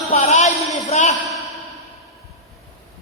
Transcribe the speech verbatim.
parar e me livrar